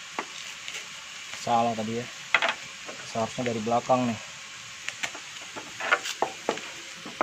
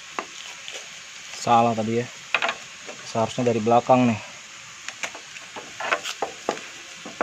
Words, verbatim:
Salah tadi ya, seharusnya dari belakang nih.